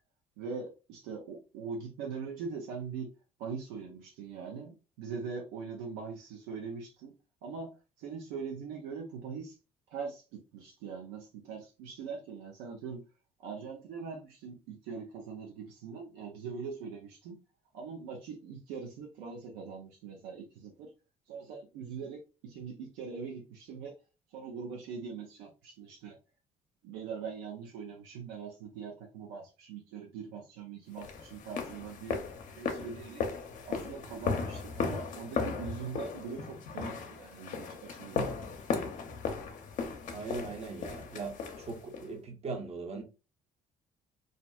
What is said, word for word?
Ve işte o, o gitmeden önce de sen bir bahis oynamıştın yani. Bize de oynadığın bahisi söylemiştin. Ama senin söylediğine göre bu bahis ters bitmişti yani. Nasıl ters bitmişti derken yani sen atıyorum Arjantin'e vermiştin ilk yarı kazanır gibisinden. Yani bize öyle söylemiştin. Ama maçı ilk yarısını Fransa kazanmıştı mesela iki sıfır. Sonra sen üzülerek ikinci ilk yarı eve gitmiştin ve sonra gruba şey diye mesaj atmıştın işte. Beyler ben yanlış oynamışım. Ben aslında diğer takımı basmışım. İlk yarı bir basacağım, iki basmışım tarzında diye söyleyerek aslında kazanmıştım. Oradaki yüzümde böyle çok fena. Aynen aynen ya. Ya çok epik bir anda o da. Ben